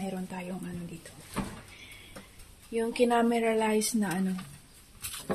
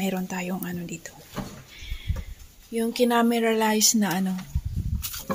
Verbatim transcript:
Mayroon tayong ano dito. Yung kinameralize na ano,